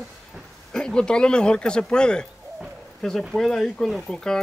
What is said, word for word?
encontrar lo mejor que se puede, que se pueda ir con, con cada